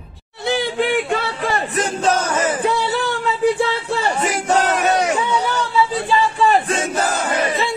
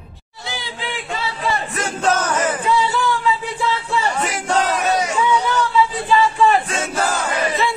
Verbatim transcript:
जिंदा है, जेलों में भी जाकर जिंदा है, जेलों में भी जाकर जिंदा है।